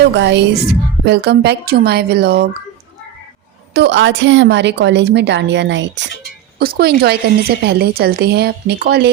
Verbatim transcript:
Hello guys, welcome back to my vlog. तो आज है हमारे कॉलेज में डांडिया नाइट्स। उसको एंजॉय करने से पहले चलते हैं अपने कॉलेज।